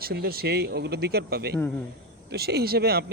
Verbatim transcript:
সেই অগ্রাধিকার পাবে। তো সেই হিসেবে আপনি